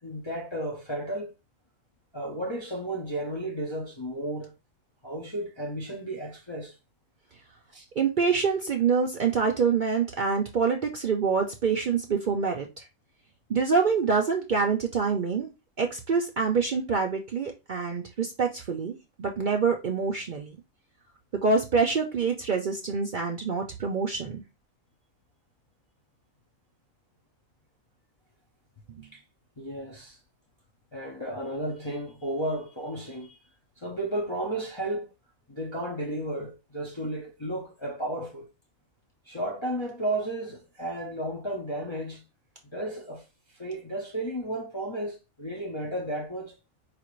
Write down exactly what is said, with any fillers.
that uh, fatal? Uh, what if someone genuinely deserves more? How should ambition be expressed? Impatience signals entitlement, and politics rewards patience before merit. Deserving doesn't guarantee timing. Express ambition privately and respectfully, but never emotionally, because pressure creates resistance and not promotion. Yes. And uh, another thing, over promising. Some people promise help they can't deliver just to look, look uh, powerful. Short term applauses and long term damage. Does, a fa- does failing one promise really matter that much?